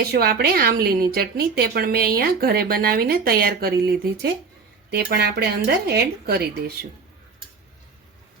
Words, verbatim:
શું આપણે આમલીની ચટણી, તે પણ મેં અહીંયા ઘરે બનાવીને તૈયાર કરી લીધી છે, તે પણ આપણે અંદર એડ કરી દઈશું।